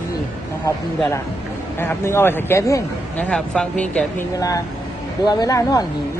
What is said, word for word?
นี่นะครับนี่ดารานะครับนึงเอาไว้ถ้าแก้เพลงนะครับฟังเพลงแก้เพลงเวลาหรือว่าเวลานอนนี่